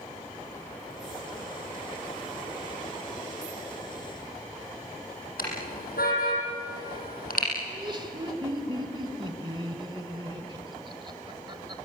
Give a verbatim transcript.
(no speech)